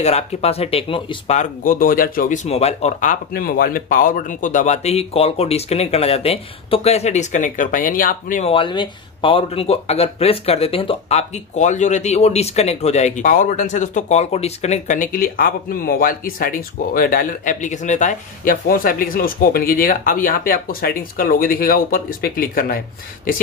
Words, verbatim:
अगर आपके पास है टेक्नो स्पार्क गो दो हज़ार चौबीस मोबाइल और आप अपने मोबाइल में पावर बटन को दबाते ही कॉल को डिस्कनेक्ट करना चाहते हैं तो कैसे डिस्कनेक्ट कर पाए, यानी आप अपने मोबाइल में पावर बटन को अगर प्रेस कर देते हैं तो आपकी कॉल जो रहती है वो डिस्कनेक्ट हो जाएगी। पावर बटन से दोस्तों कॉल को डिस्कनेक्ट करने के लिए आप अपने मोबाइल की सेटिंग्स को, डायलर एप्लीकेशन रहता है या फोन से एप्लीकेशन, उसको ओपन कीजिएगा। अब यहाँ पे आपको सेटिंग्स का लोगो दिखेगा ऊपर, इस पर क्लिक करना है। जैसे